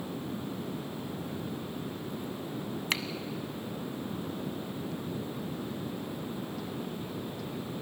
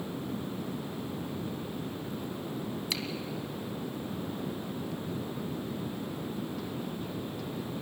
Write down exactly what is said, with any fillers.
(no speech)